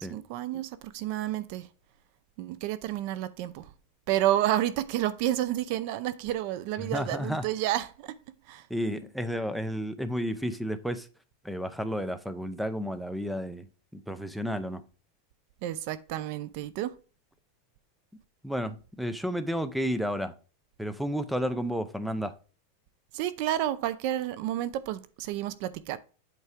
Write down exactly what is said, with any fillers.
sí. cinco años aproximadamente. Quería terminarla a tiempo. Pero ahorita que lo pienso, dije, no, no quiero la vida de adulto ya. Y es, lo- es, es muy difícil después eh, bajarlo de la facultad como a la vida de profesional, ¿o no? Exactamente. ¿Y tú? Bueno, eh, yo me tengo que ir ahora, pero fue un gusto hablar con vos, Fernanda. Sí, claro, cualquier momento pues seguimos platicando.